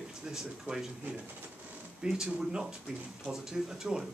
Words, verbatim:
this equation here. Beta would not be positive at all.